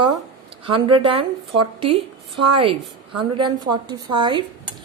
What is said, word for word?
one hundred forty-five. one hundred forty-five.